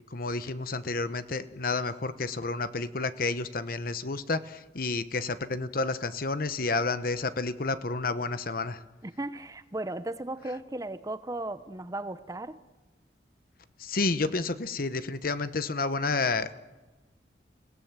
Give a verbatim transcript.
Como dijimos anteriormente, nada mejor que sobre una película que a ellos también les gusta y que se aprenden todas las canciones y hablan de esa película por una buena semana. Bueno, entonces vos crees que la de Coco nos va a gustar. Sí, yo pienso que sí, definitivamente es una buena